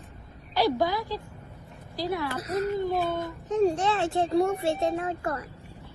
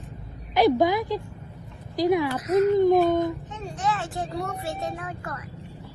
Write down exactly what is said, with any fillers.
Ay, bakit tinapon mo? Hindi, I can't move it and now it's gone.